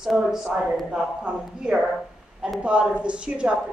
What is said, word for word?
so excited about coming here and thought of this huge opportunity